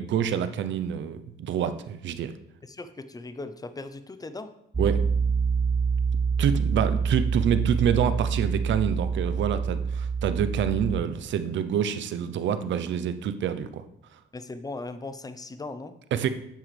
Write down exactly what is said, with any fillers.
gauche à la canine euh, droite, je dirais. C'est sûr que tu rigoles, tu as perdu tous tes dents? Ouais. Toutes, bah, tout- toutes mes, toutes mes dents à partir des canines. Donc euh, voilà, t'as, t'as deux canines, euh, celle de gauche et celle de droite, bah, je les ai toutes perdues, quoi. Mais c'est bon, un bon cinq six dents, non? Effect-